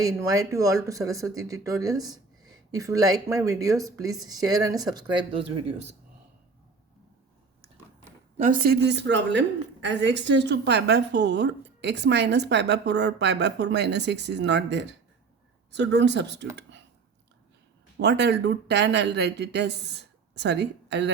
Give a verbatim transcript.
I invite you all to Saraswati Tutorials. If you like my videos, please share and subscribe those videos. Now see this problem. As x tends to pi by four, x minus pi by four or pi by four minus x is not there. So don't substitute. What I will do, tan I will write it as, sorry, I will write